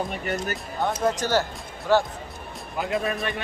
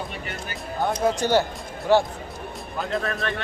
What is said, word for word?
Geldik. Arkadaşlar, Murat. Bagadan